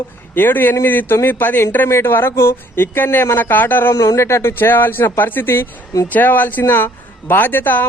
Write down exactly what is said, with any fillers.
ఏడు ఎనిమిది తొమ్మిది పది ఇంటర్మీడియట్ వరకు ఇక్కడనే మన కాటారంలో ఉండేటట్టు చేయవలసిన పరిస్థితి చేయవలసిన బాధ్యత